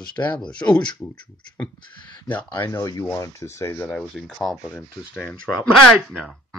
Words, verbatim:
established. Ooch, ooch, ooch. Now, I know you wanted to say that I was incompetent to stand trial. No.